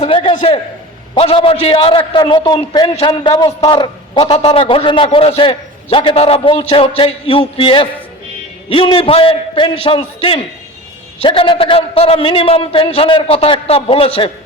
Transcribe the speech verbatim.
রেখেছে। পাশাপাশি আর একটা নতুন পেনশন ব্যবস্থার কথা তারা ঘোষণা করেছে, যাকে তারা বলছে হচ্ছে ইউপিএস, ইউনিফাইড পেনশন স্কিম। সেখানে তারা মিনিমাম পেনশনের কথা একটা বলেছে।